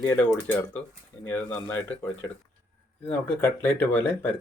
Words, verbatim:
മല്ലിയില കൂടി ചേർത്തു. ഇനി അത് നന്നായിട്ട് കുഴച്ചെടുക്കും. ഇത് നമുക്ക് കട്ട്ലേറ്റ് പോലെ പരത്തി